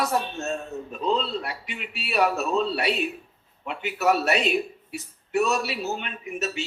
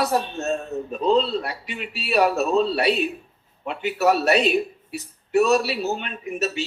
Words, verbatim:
Because of the, the whole activity or the whole life, what we call life, is purely movement in the being.